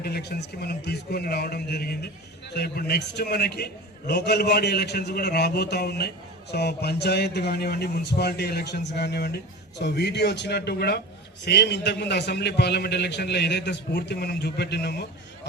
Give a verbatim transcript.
Elections కి మనం తీసుకొని రావడం జరిగింది. సో ఇప్పుడు నెక్స్ట్ మనకి లోకల్ బాడీ ఎలక్షన్స్ కూడా రాబోతా ఉన్నాయి. సో పంచాయత్ కానివ్వండి, మున్సిపాలిటీ ఎలక్షన్స్ కానివ్వండి, సో వీటి వచ్చినట్టు కూడా సేమ్ ఇంతకుముందు అసెంబ్లీ పార్లమెంట్ ఎలక్షన్లో ఏదైతే స్ఫూర్తి మనం చూపెట్టినామో